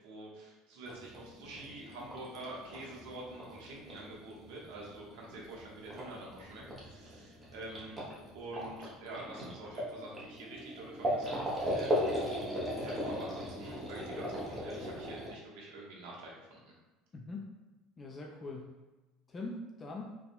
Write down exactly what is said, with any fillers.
wo zusätzlich noch Sushi, Hamburger, Käsesorten und Schinken angeboten wird. Also kannst du dir vorstellen, wie der Döner dann auch schmeckt. Ähm, und ja, das ist auf jeden Fall Sachen, die ich hier richtig doll vermisse. Ähm, aber ansonsten, sage ich dir ganz offen und ehrlich, habe ich hier nicht wirklich irgendwie einen Nachteil gefunden. Mhm. Ja, sehr cool. Tim, dann?